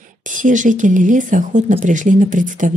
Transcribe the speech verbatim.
Все жители леса охотно пришли на представление.